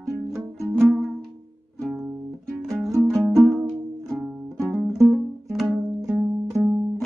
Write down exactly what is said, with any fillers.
(no speech)